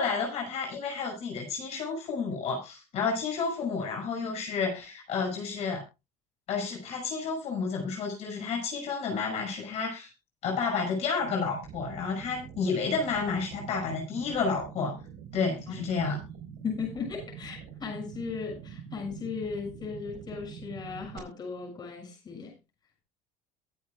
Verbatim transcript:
来的话，他因为还有自己的亲生父母，然后亲生父母，然后又是呃，就是呃，是他亲生父母怎么说，就是他亲生的妈妈是他，呃，爸爸的第二个老婆，然后他以为的妈妈是他爸爸的第一个老婆，对，就是这样。还是还是就是就是好多关系。